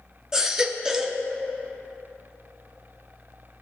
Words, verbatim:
(no speech)